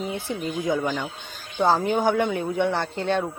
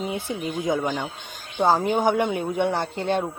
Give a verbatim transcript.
নিয়ে এসে লেবু জল বানাও। তো আমিও ভাবলাম লেবু জল না খেলে আর